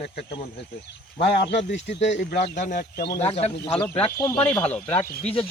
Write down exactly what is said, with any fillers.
একটা কেমন হয়েছে ভাই আপনার দৃষ্টিতে এই ব্র্যাক ধান এক কেমন? ভালো, ব্র্যাক কোম্পানি ভালো, ব্র্যাক বীজের